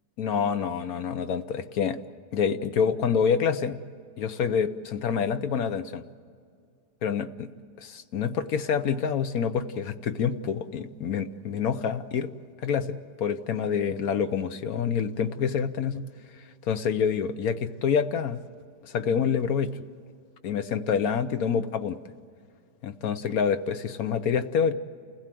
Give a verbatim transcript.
No, no, no, no, no tanto. Es que ya- yo cuando voy a clase, yo soy de sentarme adelante y poner atención. Pero no, no es porque sea aplicado, sino porque gaste tiempo y me, me enoja ir a clase por el tema de la locomoción y el tiempo que se gasta en eso. Entonces yo digo, ya que estoy acá, saquémosle provecho. Y me siento adelante y tomo apuntes. Entonces, claro, después si son materias teóricas.